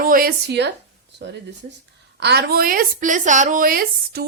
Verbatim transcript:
R O S here. Sorry, this is R O S plus R O S two